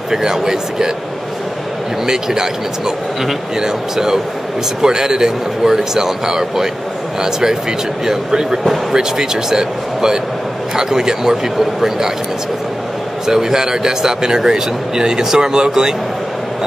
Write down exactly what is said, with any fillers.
figuring out ways to get you make your documents mobile. Mm-hmm. You know, so we support editing of Word, Excel, and PowerPoint. Uh, it's a very feature, you know, pretty rich feature set. But how can we get more people to bring documents with them? So we've had our desktop integration. You know, you can store them locally.